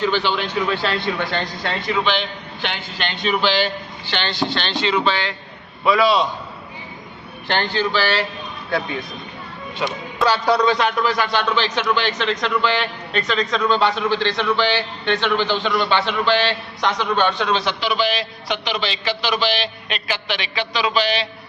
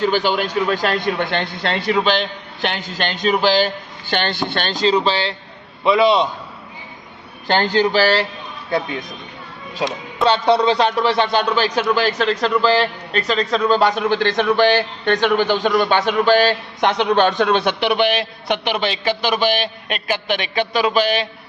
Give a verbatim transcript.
रुपये चौऱ्याऐंशी रुपये शहाऐंशी रुपये शहाऐंशी शहाऐंशी रुपये शहाऐंशी शहाऐंशी रुपये शहाऐंशी शहाऐंशी रुपये बोलो शहाऐंशी रुपये करती है सर चलो अट्ठावन रुपये साठ रुपये साठ साठ रुपये इकसठ रुपये इकसठ इकसठ रुपये इकसठ इकसठ रुपये बासठ रुपये तिरसठ रुपये तिरसठ रुपये चौसठ रुपये बासठ रुपये सासठ रुपये अड़सठ रुपये सत्तर रुपये सत्तर रुपये इकहत्तर रुपये इकहत्तर इकहत्तर रुपये